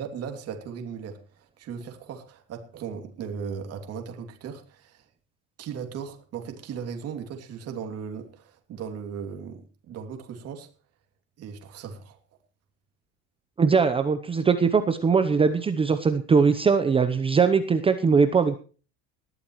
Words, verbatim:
Là, là, c'est la théorie de Muller. Tu veux faire croire à ton, euh, à ton interlocuteur qu'il a tort, mais en fait qu'il a raison, mais toi tu joues ça dans le, dans le, dans l'autre sens, et je trouve ça fort. Déjà, avant tout, c'est toi qui es fort parce que moi, j'ai l'habitude de sortir des théoriciens et il n'y a jamais quelqu'un qui me répond avec